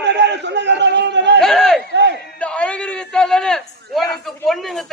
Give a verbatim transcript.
இந்த அழகு தானே உனக்கு பொண்ணுங்க